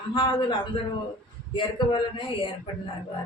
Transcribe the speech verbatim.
బ్రహ్మాదులు అందరూ ఎరుక వలనే ఏర్పడినారు.